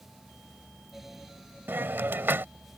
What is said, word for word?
(no speech)